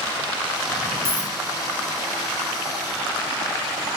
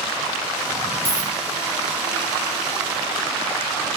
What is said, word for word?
(no speech)